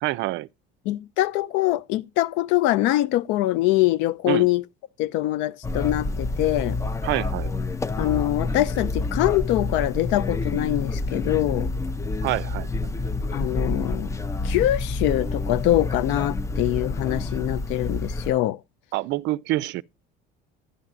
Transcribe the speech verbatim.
はいはい。行ったとこ、行ったことがないところに旅行うん。に行くって友達となってて、はいはい。あの、私たち関東から出たことないんですけど、はいはい。あの、九州とかどうかなっていう話になってるんですよ。あ、僕、九州。